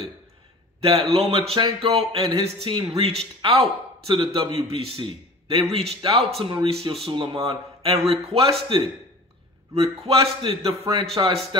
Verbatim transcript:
that Lomachenko and his team reached out to the W B C. They reached out to Mauricio Sulaiman and requested, requested the franchise status.